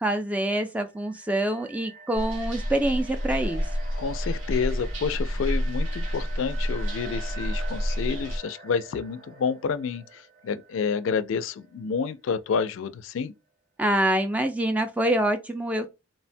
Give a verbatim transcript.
fazer essa função e com experiência para isso. Com certeza. Poxa, foi muito importante ouvir esses conselhos, acho que vai ser muito bom para mim. Eh eh, agradeço muito a tua ajuda, sim. Ah, imagina, foi ótimo. Eu